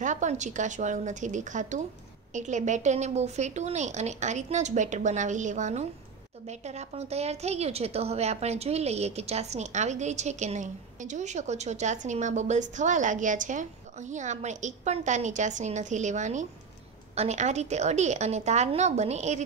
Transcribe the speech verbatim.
જરા પણ ચીકાશવાળું નથી દેખાતું, એટલે બેટરને બહુ ફેટવું નહીં અને આ રીતના જ બેટર બનાવી લેવાનું। તો બેટર આપણું તૈયાર થઈ ગયું છે। તો હવે આપણે જોઈ લઈએ કે ચાસણી આવી ગઈ છે કે નહીં। તમે જોઈ શકો છો ચાસણીમાં બબલ્સ થવા લાગ્યા છે। તો અહીંયા આપણે એક પણ તારની ચાસણી નથી લેવાની અને આ રીતે અડીએ અને તાર ન બને એ રીતે